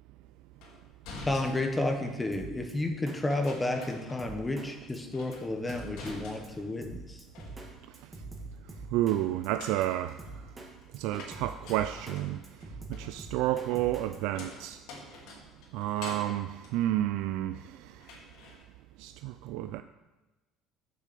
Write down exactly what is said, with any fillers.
Colin, great talking to you. If you could travel back in time, which historical event would you want to witness? Ooh, that's a, that's a tough question. Which historical event? Um, hmm. Historical event.